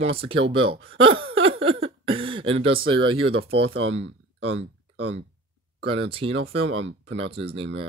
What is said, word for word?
wants to kill Bill. And it does say right here the fourth um um um Granatino film. I'm pronouncing his name